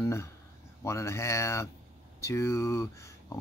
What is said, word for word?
one and a half, two,